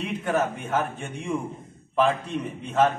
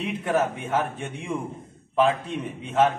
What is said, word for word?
जीत करा बिहार जदयू पार्टी में बिहार